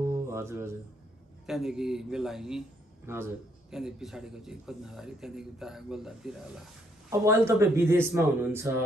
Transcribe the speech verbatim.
हजुर हजुर त्यहाँदेखि बेलायी हजुर त्यहाँदेखि पछाडिको चाहिँ खोज्नाबारी त्यहाँदेखि उता गोलदारतिर होला। अब अहिले तपाईँ विदेशमा हुनुहुन्छ